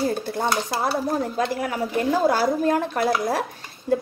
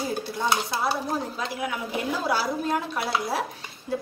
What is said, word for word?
எடுத்துக்கலாம். அந்த சாதமும் அது பார்த்தீங்கன்னா நமக்கு என்ன ஒரு அருமையான கலரில் இந்த